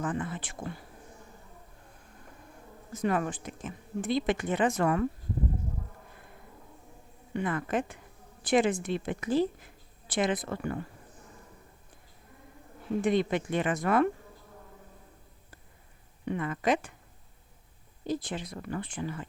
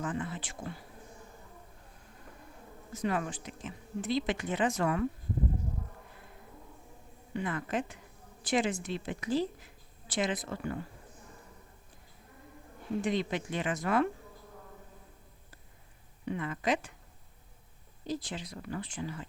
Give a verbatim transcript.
на гачку. Знову ж таки, дві петлі разом, накид, через дві петлі, через одну. Дві петлі разом, накид і через одну, що на гачку.